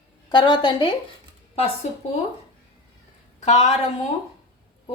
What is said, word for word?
తర్వాత అండి పసుపు, కారము,